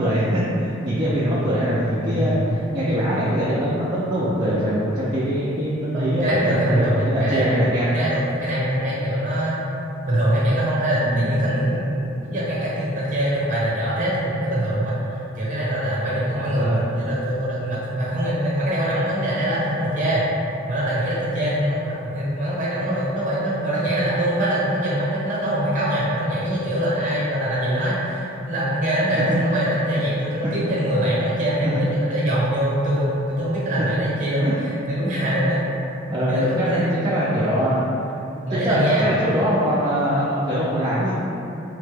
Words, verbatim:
Cười nhìn cái em vê nó mắc cười hay là cái nghe cái lá này có thể là nó nó nó buồn cười trong trong khi cái cái nó ý Cái đó thì được, cái đó thì được, ý là cái chê này người ta nghe. cái đó được, cái này mình thấy, kiểu, nó bình thường thôi chứ nó không phải là bị biến thành ý là cái cái khi người ta chê không phải là do thế, nó bình thường mà. Kiểu, cái này nó là quan điểm của mỗi người mà, nên là tôi tôi mà mà không nên mà cái này quan trọng vấn đề đây là mình chê, mà nó là nghĩa là tôi chê thì mà nó quan trọng nó nó phải nó gọi là nhảy là luôn, không phải là nó dừng nó nó nó không phải cao nha, nó nhảy như kiểu là ai là làm gì nó làm ghê lắm kìa, chứ không phải là chê nhẹ tôi kiếm trên người bạn nó chê để để để dòm vô tôi tôi không biết là làm để chê luôn, kiểu hài lắm. Ờ, Nên chắc là chắc là kiểu ờ, chắc đấy là là nghe chắc là chỗ đó còn ờ, kiểu làm